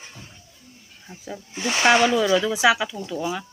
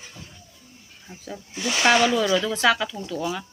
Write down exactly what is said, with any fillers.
ดูปลาบอลลูนเลยดูกระซากกระทงตัวงะ